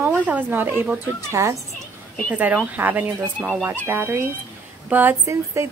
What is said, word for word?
Small ones I was not able to test because I don't have any of those small watch batteries. But since they